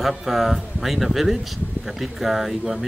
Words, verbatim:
Hapa Maina Village katika Igwa